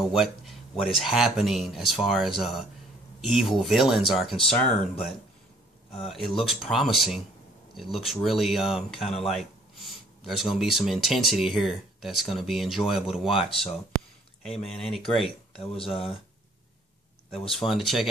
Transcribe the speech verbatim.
what what is happening as far as uh, evil villains are concerned, but uh, it looks promising. It looks really um, kind of like there's going to be some intensity here that's going to be enjoyable to watch. So, hey man, ain't it great? That was uh, that was fun to check out.